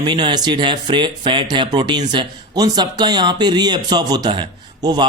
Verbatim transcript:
amino acid है, fat है, proteins है, उन सबका यहाँ पे रीएब्सॉर्ब होता है, वो